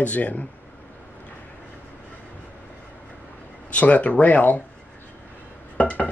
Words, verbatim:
in so that the rail